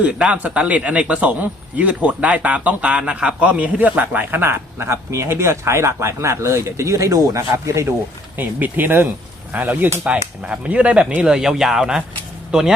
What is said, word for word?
ด้ามสแตนเลสอเนกประสงค์ยืดหดได้ตามต้องการนะครับก็มีให้เลือกหลากหลายขนาดนะครับมีให้เลือกใช้หลากหลายขนาดเลยเดี๋ยวจะยืดให้ดูนะครับยืดให้ดูนี่บิดทีนึงอ่าแล้วยืดขึ้นไปเห็นไหมครับมันยืดได้แบบนี้เลยยาวๆนะตัวนี้